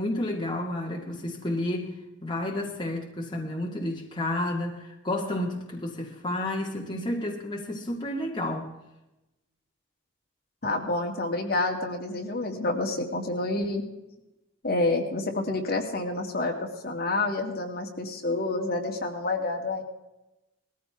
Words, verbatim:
Muito legal a área que você escolher, vai dar certo, porque sua menina é muito dedicada, gosta muito do que você faz, eu tenho certeza que vai ser super legal. Tá bom, então, obrigada, também desejo o mesmo para você, continue, é, que você continue crescendo na sua área profissional e ajudando mais pessoas, né, deixando um legado aí.